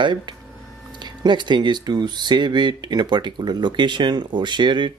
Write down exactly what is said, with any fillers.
Next thing is to save it in a particular location or share it.